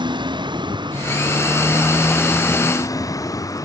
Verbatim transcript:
(no speech)